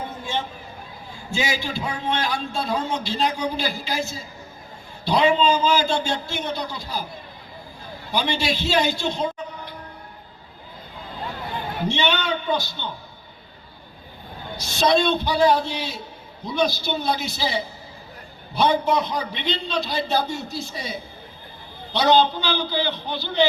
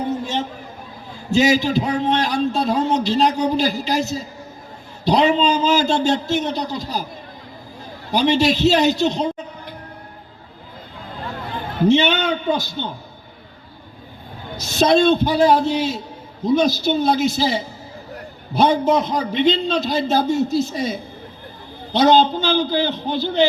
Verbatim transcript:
যে এইটো ধৰ্মই আন এটা ধৰ্মক ঘৃণা কৰিবলৈ শিকাইছে। ধৰ্ম আমাৰ এটা ব্যক্তিগত কথা। আমি দেখি আহিছোঁ সৰু ন্যায়ৰ প্ৰশ্ন চাৰিওফালে আজি হুলস্থুল লাগিছে। ভাৰতবৰ্ষৰ বিভিন্ন ঠাইত দাবী উঠিছে আৰু আপোনালোকে সজোৰে